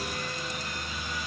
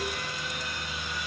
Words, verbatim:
(no speech)